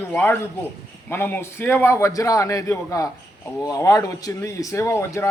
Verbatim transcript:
అవార్డుకు మనము సేవా వజ్ర అనేది ఒక అవార్డు వచ్చింది. ఈ సేవా వజ్ర